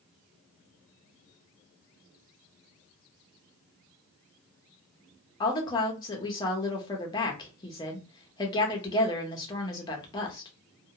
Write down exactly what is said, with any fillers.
All the clouds that we saw a little further back, he said, have gathered together and the storm is about to bust.